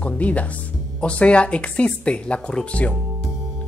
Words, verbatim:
escondidas. O sea, existe la corrupción.